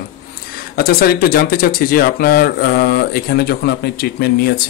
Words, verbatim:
আচ্ছা স্যার, একটু জানতে চাচ্ছি যে আপনার এখানে যখন আপনি ট্রিটমেন্ট নিয়েছেন